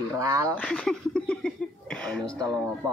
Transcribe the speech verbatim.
Viral. Uninstall apa?